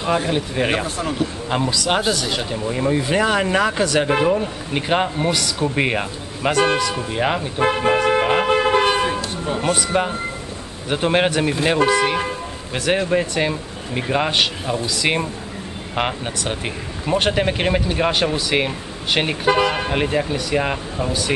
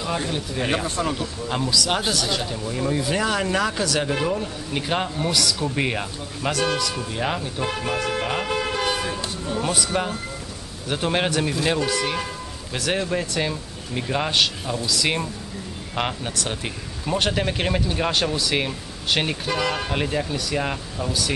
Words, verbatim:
אחר כך לטבריה. המוסד הזה שאתם רואים, המבנה הענק הזה הגדול, נקרא מוסקוביה. מה זה מוסקוביה? מתוך מה זה בא? מוסקבה. זאת אומרת, זה מבנה רוסי, וזה בעצם מגרש הרוסים הנצרתי. כמו שאתם מכירים את מגרש הרוסים, שנקנה על ידי הכנסייה הרוסית,